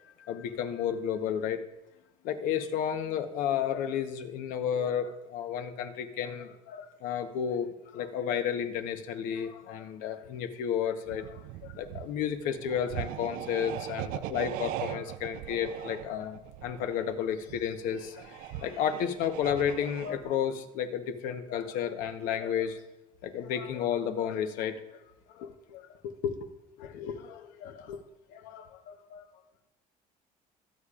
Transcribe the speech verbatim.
uh, become more global, right? Like a strong uh, release in our uh, one country can uh, go like a viral internationally and uh, in a few hours, right? Like uh, music festivals and concerts and live performance can create like uh, unforgettable experiences. Like artists now collaborating across like a different culture and language, like uh, breaking all the boundaries, right?